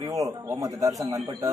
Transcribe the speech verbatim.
我मतदारसंघात